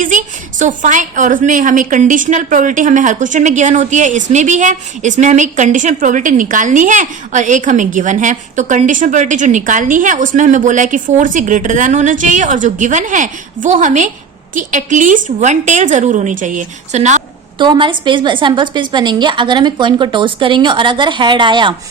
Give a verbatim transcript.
So find, और उसमें हमें कंडीशनल प्रोबेबिलिटी हमें हर क्वेश्चन में गिवन होती है, इसमें भी है, इसमें हमें एक कंडीशनल प्रोबेबिलिटी निकालनी है और एक हमें गिवन है। तो कंडीशनल प्रोबेबिलिटी जो निकालनी है उसमें हमें बोला है कि फोर से ग्रेटर देन होना चाहिए, और जो गिवन है वो हमें कि एटलीस्ट वन टेल जरूर होनी चाहिए। सो so नाउ तो हमारे स्पेस सैंपल स्पेस बनेंगे अगर हमें कॉइन को टॉस करेंगे, और अगर हेड आया